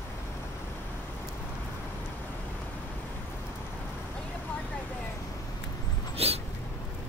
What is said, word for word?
I need to park right there.